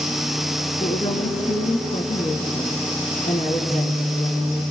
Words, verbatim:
It was almost two weeks after this, and I was dead.